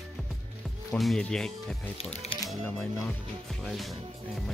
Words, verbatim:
Von mir direkt per PayPal. Weil da mein Name wird frei sein. Äh,